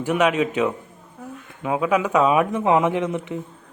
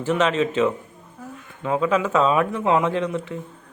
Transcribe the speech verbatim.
ഇജൊന്നും താടി പറ്റുമോ? നോക്കട്ടെ, എൻ്റെ താടി ഒന്ന് കാണാൻ ചെല്ലുന്നിട്ട്.